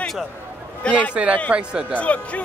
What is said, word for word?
He ain't say that. Christ said that.